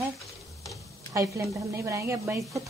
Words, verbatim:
है, high flame पे हम नहीं बनाएंगे। अब मैं इसको